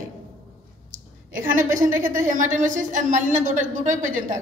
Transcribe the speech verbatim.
এখানে পেশেন্টের ক্ষেত্রে হেমাটেমেসিস আর মালিনা দুটো দুটোই প্রেজেন্ট থাকে।